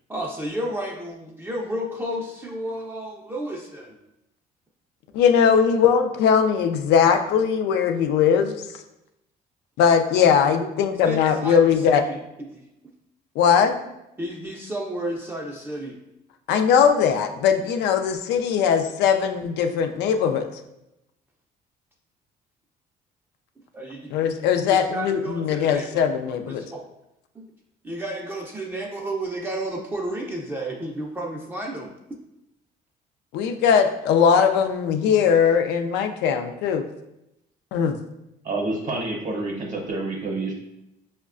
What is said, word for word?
Oh, so you're right, you're real close to uh, Lewiston. You know, he won't tell me exactly where he lives, but yeah, I think I'm not really that. What? He, he's somewhere inside the city. I know that, but you know, the city has seven different neighborhoods. Uh, you, or, is, or is that Newton that has seven neighborhoods? You got to go to the neighborhood where they got all the Puerto Ricans at. You'll probably find them. We've got a lot of them here in my town, too. Oh, there's plenty of Puerto Ricans up there, Rico. You